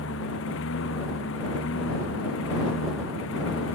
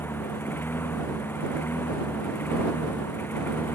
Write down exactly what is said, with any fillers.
(no speech)